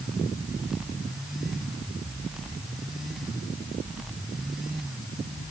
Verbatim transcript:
(no speech)